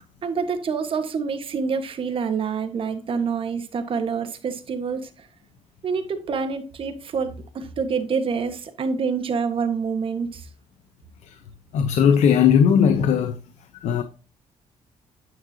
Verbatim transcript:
And but the chores also makes India feel alive, like the noise, the colors, festivals. We need to plan a trip for to get the rest and to enjoy our moments. Absolutely, and you know, like uh, uh,